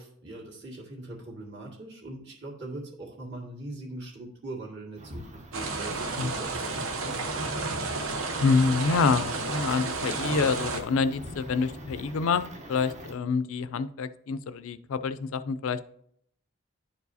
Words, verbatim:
ja, das sehe ich auf jeden Fall problematisch und ich glaube, da wird es auch nochmal einen riesigen Strukturwandel in der Zukunft geben, weil so wie es aussieht. Hm, ja, ja, die K I, also die Onlinedienste werden durch die K I gemacht. Vielleicht ähm, die Handwerksdienste oder die körperlichen Sachen vielleicht